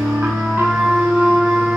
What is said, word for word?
(no speech)